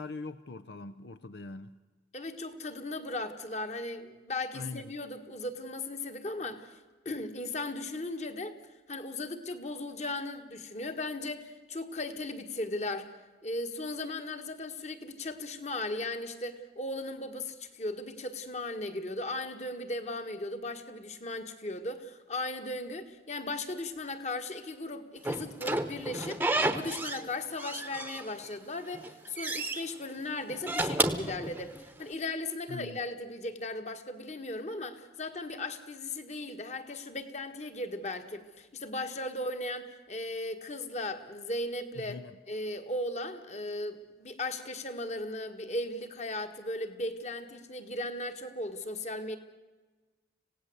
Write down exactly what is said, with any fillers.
senaryo yoktu ortalam ortada yani. Evet, çok tadında bıraktılar. Hani belki Aynen. seviyorduk, uzatılmasını istedik ama insan düşününce de hani uzadıkça bozulacağını düşünüyor. Bence çok kaliteli bitirdiler. Ee, son zamanlarda zaten sürekli bir çatışma hali. Yani işte oğlanın babası çıkıyordu, bir çatışma haline giriyordu. Aynı döngü devam ediyordu. Başka bir düşman çıkıyordu. Aynı döngü. Yani başka düşmana karşı iki grup, iki zıt grup birleşip bu düşmana karşı savaş vermeye başladılar ve son üç beş bölüm neredeyse bu şekilde ilerledi. Hani ilerlese ne kadar ilerletebileceklerdi başka bilemiyorum ama zaten bir aşk dizisi değildi. Herkes şu beklentiye girdi belki. İşte başrolde oynayan e, kızla, Zeynep'le e, oğlan e, bir aşk yaşamalarını, bir evlilik hayatı böyle beklenti içine girenler çok oldu sosyal medyada.